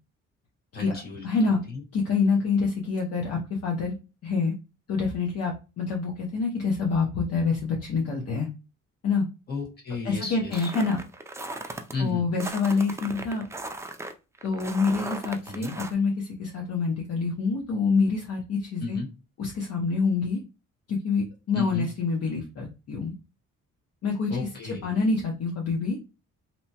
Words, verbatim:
हाँ कि जी, है बिल्कुल ना, थी। कि कहीं न कहीं जैसे कि अगर आपके फ़ादर हैं, तो डेफ़िनेटली आप मतलब वो कहते हैं ना कि जैसा बाप होता है वैसे बच्चे निकलते हैं, है ना? ओके, तो ऐसा यस, कहते हैं, यस। है ना? हुँ, हुँ। तो वैसा वाला ही सीन था। तो मेरे हिसाब से ओके। अगर मैं किसी के साथ रोमांटिकली हूँ, तो मेरी सारी हुँ, चीज़ें हुँ। उसके सामने होंगी, क्योंकि मैं हुँ, हुँ। ऑनेस्टी में बिलीव करती हूँ। मैं कोई चीज़ ओके। छिपाना नहीं चाहती हूँ कभी भी।